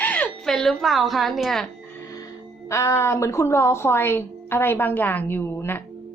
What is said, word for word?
เป็นหรือเปล่าคะเนี่ยอ่าเหมือนคุณรอคอยอะไรบางอย่างอยู่นะ